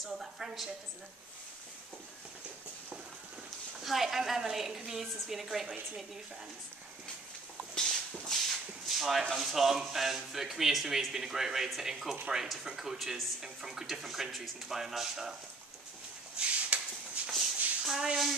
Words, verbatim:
It's all about friendship, isn't it? Hi, I'm Emily, and community has been a great way to make new friends. Hi, I'm Tom, and the community for me has been a great way to incorporate different cultures and from different countries into my own lifestyle. Hi, I'm